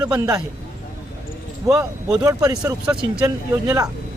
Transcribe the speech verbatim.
बंद आहे व बोदवड परिसर उपसा सिंचन योजनेला